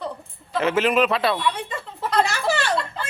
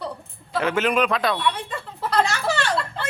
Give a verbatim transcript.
বেলুনগুলো ফাটাও।